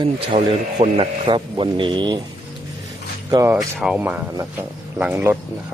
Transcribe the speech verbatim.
เพื่อนชาวเรือทุกคนนะครับวันนี้ก็ชาวหมานะครับหลังรถนะครับ